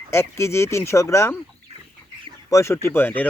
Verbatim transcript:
এক কেজি তিনশো গ্রাম পঁয়ষট্টি পয়েন্ট এরকম।